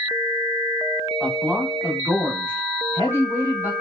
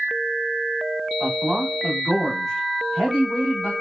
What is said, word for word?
A flock of gorged, heavy-weighted buck